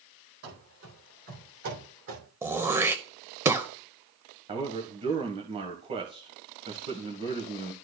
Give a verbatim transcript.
However, Durham, at my request, has put an advertisement